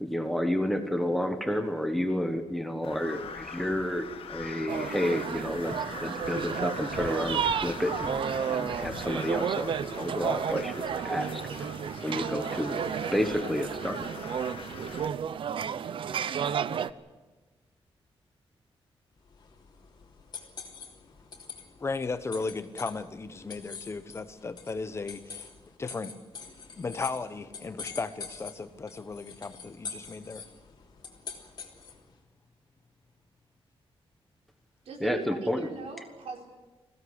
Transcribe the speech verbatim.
You know, are you in it for the long term, or are you, a, you know, are you're a hey, you know, let's let's build this up and turn around and flip it and have somebody else on it? Overall question to ask when you go to basically a startup. Randy, that's a really good comment that you just made there too, because that's that that is a different mentality and perspective. So that's a that's a really good comment that you just made there. Does yeah, it's important. Know, has,